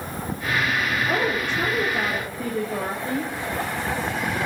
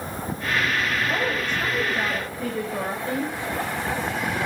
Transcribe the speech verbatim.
Oh, tell me about it, pleaded Dorothy.